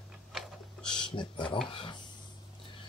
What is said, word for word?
snip that off.